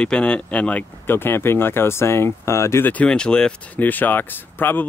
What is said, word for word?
sleep in it and like go camping like I was saying. Uh, do the two inch lift, new shocks. Probably